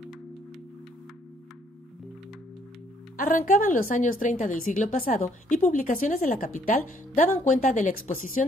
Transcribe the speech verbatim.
Arrancaban los años treinta del siglo pasado y publicaciones de la capital daban cuenta de la exposición